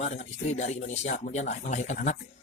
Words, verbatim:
dengan istri dari Indonesia, kemudian melahirkan anak